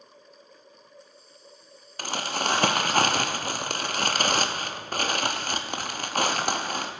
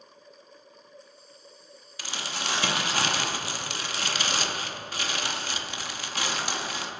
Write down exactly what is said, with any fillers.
(no speech)